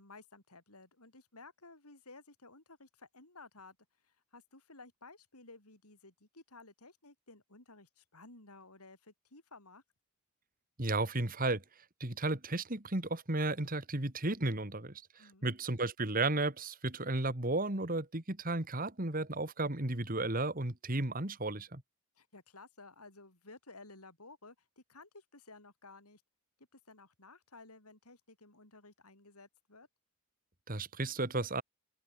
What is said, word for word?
meist am Tablet und ich merke, wie sehr sich der Unterricht verändert hat. Hast du vielleicht Beispiele, wie diese digitale Technik den Unterricht spannender oder effektiver macht? Ja, auf jeden Fall. Digitale Technik bringt oft mehr Interaktivität in den Unterricht. Mhm. Mit zum Beispiel Lern-Apps, virtuellen Laboren oder digitalen Karten werden Aufgaben individueller und Themen anschaulicher. Ja, klasse. Also virtuelle Labore, die kannte ich bisher noch gar nicht. Gibt es denn auch Nachteile, wenn Technik im Unterricht eingesetzt wird? Da sprichst du etwas an.